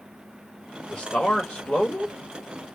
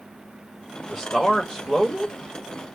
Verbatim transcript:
The star exploded?